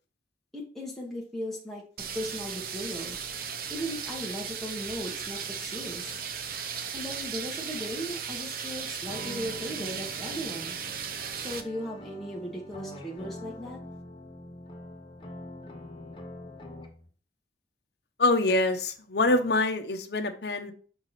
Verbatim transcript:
It instantly feels like a personal betrayal. Even if I logically know it's not that serious. And then the rest of the day, I just feel slightly irritated at everyone. So, do you have any ridiculous triggers like that? Oh, yes. One of mine is when a pen